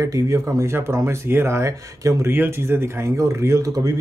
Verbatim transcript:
TVF का हमेशा promise ये रहा है कि हम रियल चीजें दिखाएंगे और रियल तो कभी भी